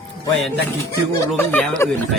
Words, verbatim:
ว่าจะคิดถึงอบรมแย่อื่นไป